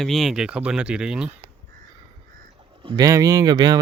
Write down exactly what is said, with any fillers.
વીએ કંઈ ખબર નથી રહી એની. ભેં વીએ કે ભેં